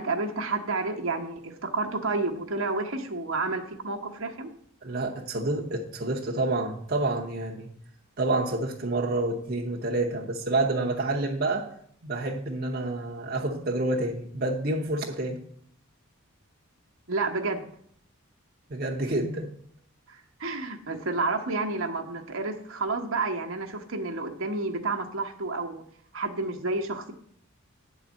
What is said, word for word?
قابلت حد يعني افتكرته طيب وطلع وحش وعمل فيك موقف رخم؟ لا، اتصادف اتصادفت طبعا طبعا يعني. طبعا صادفت مرة واتنين وتلاتة، بس بعد ما بتعلم بقى بحب إن أنا آخد التجربة تاني، بديهم فرصة تاني. لا بجد. بجد جدا. بس اللي اعرفه يعني لما بنتقرص خلاص بقى، يعني انا شفت ان اللي قدامي بتاع مصلحته او حد مش زي شخصيتي